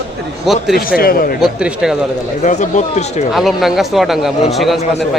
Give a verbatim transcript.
বত্রিশ টাকা বত্রিশ টাকা দরে দিলাম। এটা আছে বত্রিশ টাকা। আলমডাঙ্গা চুয়াডাঙ্গা মুন্সিগঞ্জ বাজার